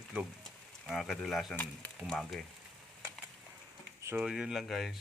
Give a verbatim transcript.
itlog uh, kadalasan umaga eh. So yun lang guys.